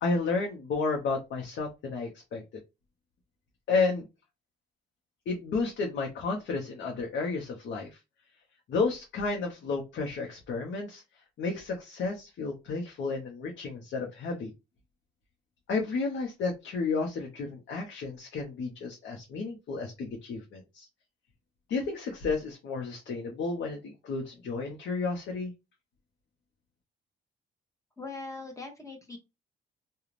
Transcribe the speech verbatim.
I learned more about myself than I expected. And it boosted my confidence in other areas of life. Those kind of low pressure experiments make success feel playful and enriching instead of heavy. I've realized that curiosity driven actions can be just as meaningful as big achievements. Do you think success is more sustainable when it includes joy and curiosity? Well, definitely.